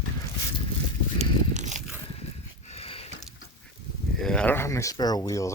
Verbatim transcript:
Yeah, I don't have any spare wheels.